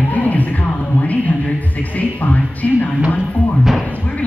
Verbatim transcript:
Give us a call at one eight hundred, six eight five, two nine one four.